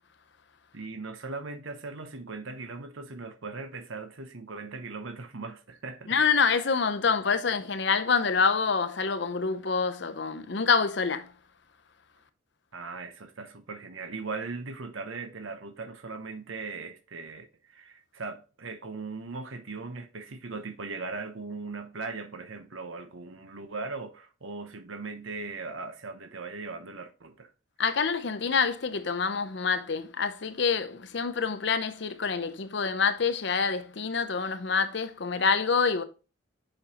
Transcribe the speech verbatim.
Y no solamente hacer los cincuenta kilómetros, sino después regresarse cincuenta kilómetros más. No, no, no, es un montón. Por eso en general cuando lo hago salgo con grupos o con... Nunca voy sola. Ah, eso está súper genial. Igual disfrutar de, de la ruta no solamente, este, o sea, eh, con un objetivo en específico, tipo llegar a alguna playa, por ejemplo, o algún lugar, o, o simplemente hacia donde te vaya llevando la ruta. Acá en Argentina, viste que tomamos mate, así que siempre un plan es ir con el equipo de mate, llegar a destino, tomar unos mates, comer algo y